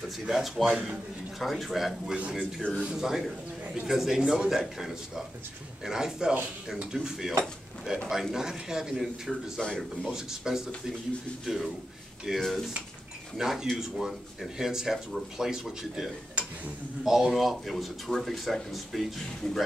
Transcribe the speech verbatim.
But see, that's why you, you contract with an interior designer, because they know that kind of stuff. And I felt, and do feel, that by not having an interior designer, the most expensive thing you could do is not use one, and hence have to replace what you did. All in all, it was a terrific second speech. Congratulations.